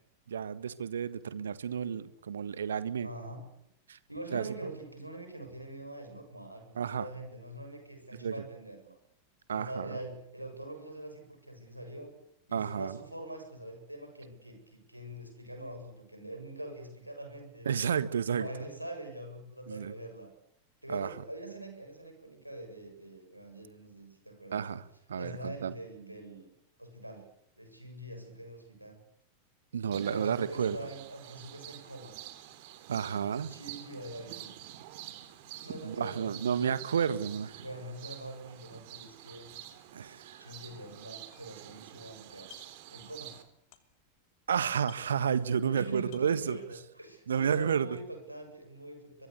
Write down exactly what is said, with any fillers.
Ya después de, de terminarse uno el, como el, el anime, o Igual es sea, un anime sí, que no, ti- que es un anime que no tiene miedo a eso, ¿no? Como a, a criticarle a la ajá, gente. No es un anime que esté hecho para exacto, entenderlo. O sea, ajá, ya el, el autor lo quiso hacer así porque así le salió. Y es más ajá, su forma de expresar el tema que, que, que, que en explicarnos a nosotros, porque él nunca lo quiere explicar a la gente. exacto, Como a él exacto, le sale y ya uno trata de exacto, cogerla. Creo, eh, ajá, hay una escena, hay una escena icónica de, de, de Evangelion, no sé si te acuerdas. ajá, a La ver, escena del, contame. del, del hospital, de Shinji así en el hospital. No la, no la Que todos recuerdo. están, el principio está en coma. Y Ajá, Shinji ahí. No, no te ah, no, no acuerdas. me acuerdo, ¿no? Bueno, esa escena es algo interesante y es que Shinji llegó a la sobredosis de azúcar en coma. Ajá, ay, yo no me acuerdo de eso, no me Es acuerdo. muy impactante, muy impactante.